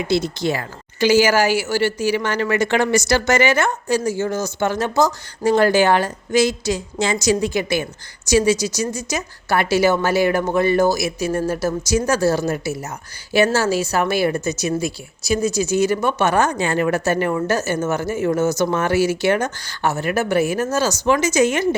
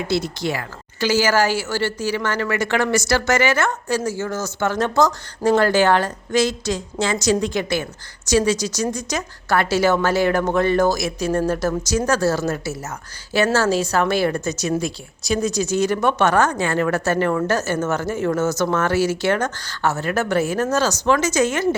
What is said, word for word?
ാണ് ക്ലിയറായി ഒരു തീരുമാനമെടുക്കണം മിസ്റ്റർ പെരേര എന്ന് യൂഡോസ് പറഞ്ഞപ്പോൾ നിങ്ങളുടെ ആൾ വെയിറ്റ് ഞാൻ ചിന്തിക്കട്ടെ എന്ന് ചിന്തിച്ച് ചിന്തിച്ച് കാട്ടിലോ മലയുടെ മുകളിലോ എത്തി നിന്നിട്ടും ചിന്ത തീർന്നിട്ടില്ല. എന്നാൽ നീ സമയമെടുത്ത് ചിന്തിക്ക്, ചിന്തിച്ച് തീരുമ്പോൾ പറ ഞാനിവിടെ തന്നെ ഉണ്ട് എന്ന് പറഞ്ഞ് യൂണിവേഴ്സ് മാറിയിരിക്കുകയാണ്. അവരുടെ ബ്രെയിൻ ഒന്ന് റെസ്പോണ്ട് ചെയ്യണ്ടേ.